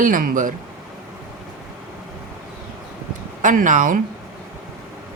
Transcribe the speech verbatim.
number. A noun